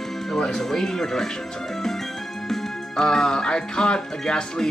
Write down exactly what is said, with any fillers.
No, it's away in your direction, sorry. Uh, I caught a ghastly